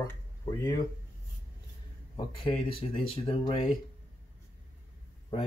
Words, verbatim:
for you. Okay, this is the incident ray.